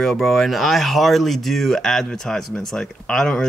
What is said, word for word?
Real, bro, and I hardly do advertisements. Like, I don't really